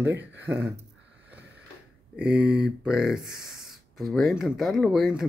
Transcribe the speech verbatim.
Y pues, pues voy a intentarlo, voy a intentarlo.